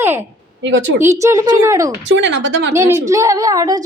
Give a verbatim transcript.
ఇగో చూడు ఇచ్చి వెళ్ళిపోయినాడు. చూడు నేను అబద్ధం ఆడుతున్నా. నేను ఇడ్లీ అవి ఆర్డర్